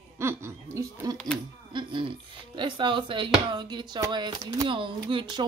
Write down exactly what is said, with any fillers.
Mm-mm. You, mm-mm. Mm-mm. That soul say you don't get your ass, you don't get your